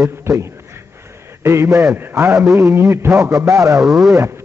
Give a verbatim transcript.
fifteenth. Amen. I mean, you talk about a rift